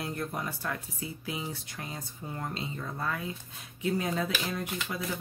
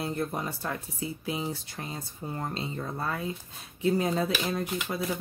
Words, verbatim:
You're going to start to see things transform in your life. Give me another energy for the divine.